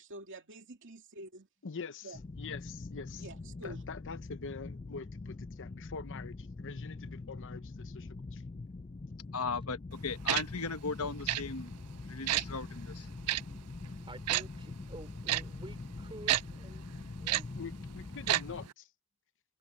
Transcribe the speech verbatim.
So they are basically saying yes, yeah. yes, yes. yes. So, that, that, that's a better way to put it. Yeah, before marriage, virginity before marriage is a social construct. Ah, uh, but okay, aren't we gonna go down the same religious route in this? I think oh, we could, we we could not.